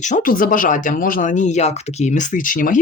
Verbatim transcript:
Що тут за бажання? Можна ніяк такі містичні магії